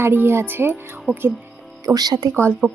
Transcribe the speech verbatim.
দাঁড়িয়ে আছে ওকে ওর সাথে গল্প